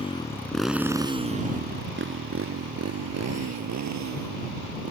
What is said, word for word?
(no speech)